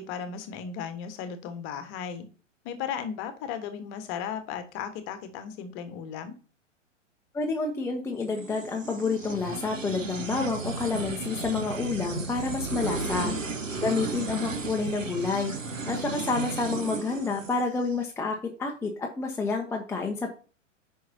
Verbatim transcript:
para mas maengganyo sa lutong bahay. May paraan ba para gawing masarap at kaakit-akit ang simpleng ulam? Pwedeng unti-unting idagdag ang paboritong lasa tulad ng bawang o kalamansi sa mga ulam para mas malasa. Gamitin ang makukulay na gulay at saka sama-samang maghanda para gawing mas kaakit-akit at masayang pagkain sa